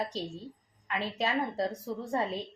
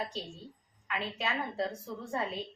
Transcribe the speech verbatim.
केली आणि त्यानंतर सुरू झाले